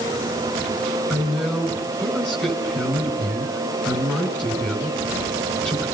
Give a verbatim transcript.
And now, when I get peer reviewed and work together to